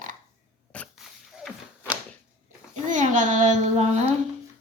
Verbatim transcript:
ഇത് ഞാൻ കണ്ടതാണ്.